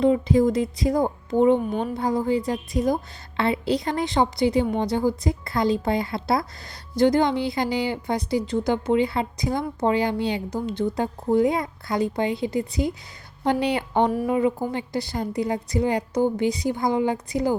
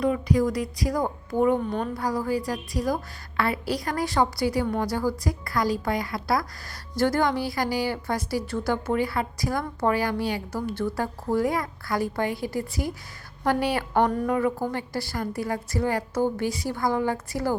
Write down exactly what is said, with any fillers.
ঢেউ দিচ্ছিল, পুরো মন ভালো হয়ে যাচ্ছিল। আর এখানে সবচেয়ে মজা হচ্ছে খালি পায়ে হাঁটা। যদিও আমি এখানে ফার্স্টে জুতা পরে হাঁটছিলাম, পরে আমি একদম জুতা খুলে খালি পায়ে হেঁটেছি। মানে অন্যরকম একটা শান্তি লাগছিল, এত বেশি ভালো লাগছিল।